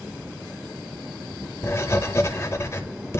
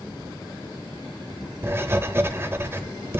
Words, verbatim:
(no speech)